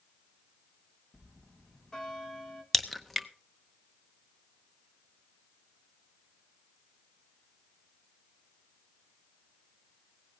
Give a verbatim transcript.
(no speech)